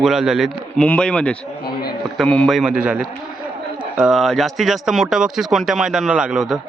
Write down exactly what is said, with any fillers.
गुलाल झालेत मुंबईमध्येच, फक्त मुंबईमध्ये झालेत. जास्तीत जास्त मोठं बक्षीस कोणत्या मैदानाला लागलं होतं?